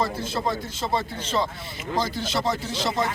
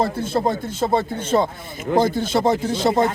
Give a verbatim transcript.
পঁয়ত্রিশশো পঁয়ত্রিশশো পঁয়ত্রিশশো পঁয়ত্রিশশো পঁয়ত্রিশশো